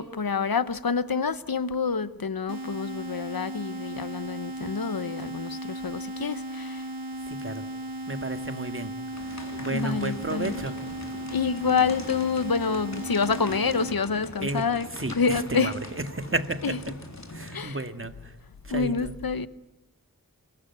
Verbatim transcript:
por ahora, pues cuando tengas tiempo de nuevo podemos volver a hablar y seguir hablando de Nintendo o de algunos otros juegos si quieres. Sí, claro, me parece muy bien. Bueno, vale, buen provecho. Igual tú, bueno, si vas a comer o si vas a descansar, eh, sí, cuídate. Tengo hambre. Bueno, chaito. Bueno, está bien.